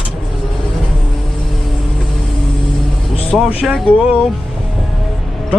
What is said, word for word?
O sol chegou.